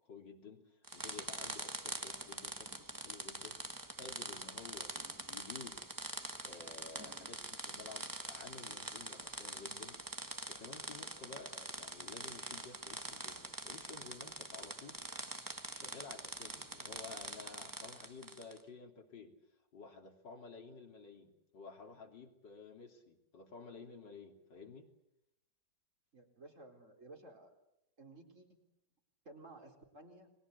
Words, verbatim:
قوي جدا، المدير يبقى عنده افكار كويسه جدا، شكل كتير جدا، قادر ان هو يدير آه حاجات في الملعب، عامل منظومه محترمه جدا. وكمان في نقطه بقى يعني لازم نشيد بيها باريس سان جيرمان، كانت على طول شغال على الاساس هو انا هروح اجيب كيليان مبابي وهدفعه ملايين الملايين، وهروح اجيب ميسي هدفعه ملايين الملايين، فاهمني؟ يا باشا يا باشا انريكي كان مع اسبانيا